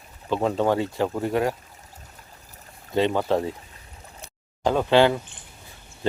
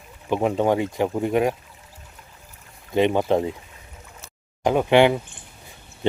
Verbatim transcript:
ભગવાન તમારી ઈચ્છા પૂરી કરે. જય માતાજી. હાલો ફ્રેન્ડ,